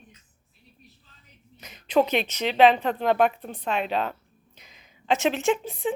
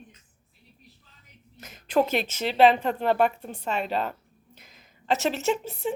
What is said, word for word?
Çok ekşi. Ben tadına baktım Sayra. Açabilecek misin?